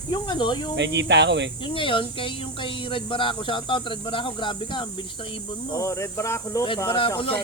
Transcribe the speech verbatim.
Yung ano, yung... Nakikita ako eh. Yung ngayon, kay, yung kay Red Barako, shoutout Red Barako, grabe ka, ang bilis ng ibon mo. Oh, Red Barako Lopa. Red Barako Lopa.